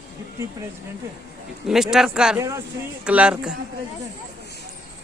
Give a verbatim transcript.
mister clerk